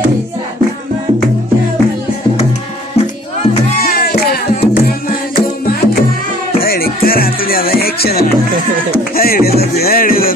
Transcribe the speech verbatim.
Hey, kara tu dia ada action. Hey, dia tu, hey, dia tu.